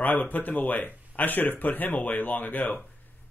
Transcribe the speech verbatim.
or I would put them away. I should have put him away long ago.